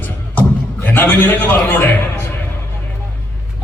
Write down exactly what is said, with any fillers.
എന്നാ പിന്നെ ഇതൊക്കെ പറഞ്ഞൂടെ?